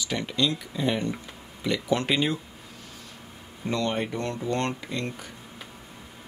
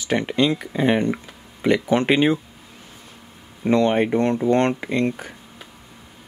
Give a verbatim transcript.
instant ink and click continue. No, I don't want ink.